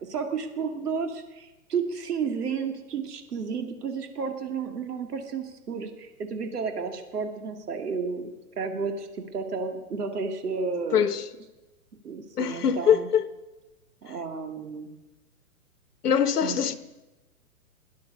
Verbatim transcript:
Só que os corredores, tudo cinzento, tudo esquisito, depois as portas não, não pareciam seguras. Eu te vi todas aquelas portas, não sei, eu cago outros tipo de, hotel, de hotéis. Uh, pois. Então, um, não gostaste das.